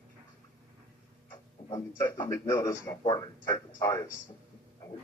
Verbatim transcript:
When Detective McNeil doesn't report to Detective Tyus, and we